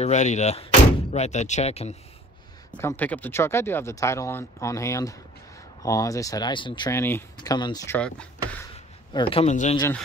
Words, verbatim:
You're ready to write that check and come pick up the truck. I do have the title on, on hand. Uh, as I said, Ice and Tranny Cummins truck, or Cummins engine.